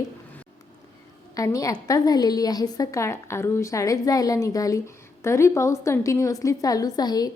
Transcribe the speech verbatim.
आणि आत्ता झालेली आहे सकाळ. आरू शाळेत जायला निघाली तरी पाऊस कंटिन्युअसली चालूच आहे.